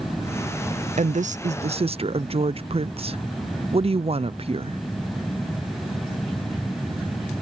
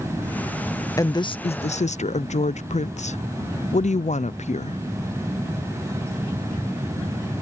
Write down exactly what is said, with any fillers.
And this is the sister of George Prince. What do you want up here?